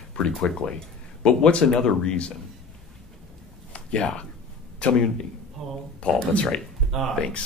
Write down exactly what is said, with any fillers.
pretty quickly. But what's another reason? Yeah. Tell me. Paul. Paul, that's right. Uh, Thanks.